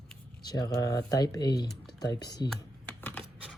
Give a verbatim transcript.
tsaka type A to type C.